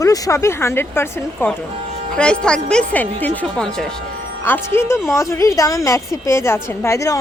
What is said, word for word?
এগুলো সবই hundred percent cotton, price থাকবে সেম তিনশো পঞ্চাশ। আজকে কিন্তু মজুরির দামে ম্যাক্সি পেয়ে যাচ্ছেন ভাইদের।